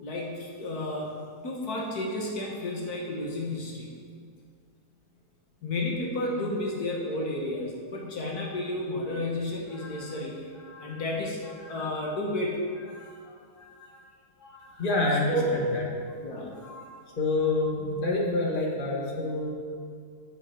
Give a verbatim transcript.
Like uh, too fast changes can feels like losing history. Many people do miss their old areas, but China believe modernization is necessary, and that is uh, do wait. Yeah, I So understand that. yeah, So that is uh, like uh, so